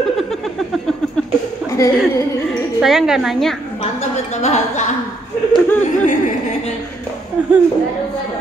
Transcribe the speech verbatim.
Saya nggak nanya. Mantap bahasa.